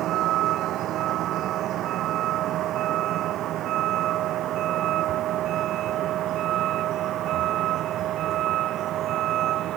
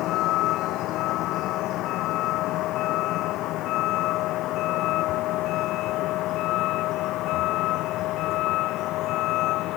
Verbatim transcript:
(no speech)